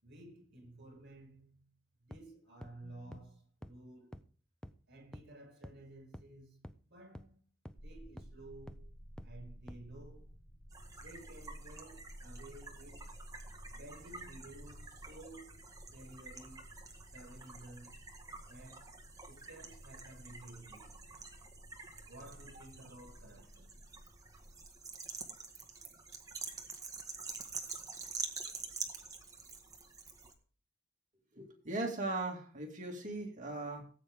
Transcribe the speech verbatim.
weak informant. These are laws, rule, anti-corruption agencies, but they slow and they know they can get away with bending rules so very very feminism that scams happen repeatedly. What do you think about corruption? Yes, uh, if you see, uh,